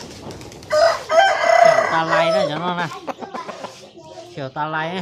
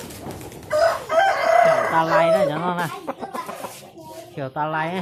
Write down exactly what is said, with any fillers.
kiểu tà lay này cho nó này, kiểu tà lay ấy.